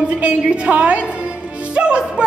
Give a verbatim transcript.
and angry tides. Show us where